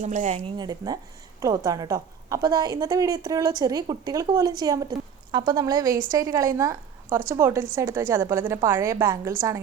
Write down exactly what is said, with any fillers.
നമ്മൾ ഹാങ്ങിങ് ഇടുന്ന ക്ലോത്താണ് കേട്ടോ. അപ്പോൾ അതാ ഇന്നത്തെ വീഡിയോ ഇത്രയേ ഉള്ളൂ. ചെറിയ കുട്ടികൾക്ക് പോലും ചെയ്യാൻ പറ്റും. അപ്പോൾ നമ്മൾ വേസ്റ്റായിട്ട് കളയുന്ന കുറച്ച് ബോട്ടിൽസ് എടുത്ത് വെച്ച് അതുപോലെ തന്നെ പഴയ ബാംഗിൾസ് ആണെങ്കിൽ